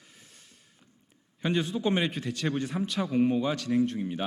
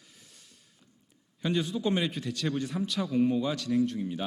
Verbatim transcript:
현재 수도권 면역주 대체 부지 삼 차 공모가 진행 중입니다.